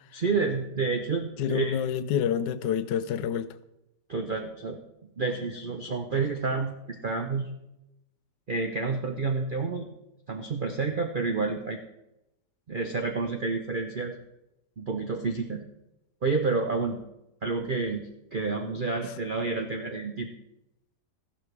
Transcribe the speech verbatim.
Sí, de, de hecho, Tira un eh, hoyo, tiraron de todo y todo está revuelto. total, o sea, de hecho, y so- somos países que estaban, que estábamos, eh, que éramos prácticamente uno, estamos súper cerca, pero igual hay, eh, se reconoce que hay diferencias un poquito físicas. Oye, pero, ah, bueno, algo que, que dejamos de, al- de lado y era el tema de Argentina.